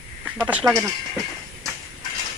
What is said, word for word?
বাতাস লাগে না।